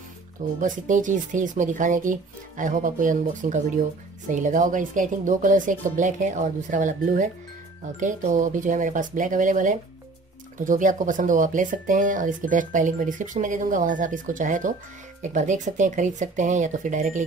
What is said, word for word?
तो बस इतनी चीज़ थी इसमें दिखाने की। आई होप आपको ये अनबॉक्सिंग का वीडियो सही लगा होगा। इसके आई थिंक दो कलर्स है, एक तो ब्लैक है और दूसरा वाला ब्लू है। ओके, तो अभी जो है मेरे पास ब्लैक अवेलेबल है, तो जो भी आपको पसंद हो आप ले सकते हैं। और इसकी बेस्ट प्राइस लिंक मैं डिस्क्रिप्शन में दे दूंगा, वहाँ से आप इसको चाहे तो एक बार देख सकते हैं, खरीद सकते हैं, या तो फिर डायरेक्टली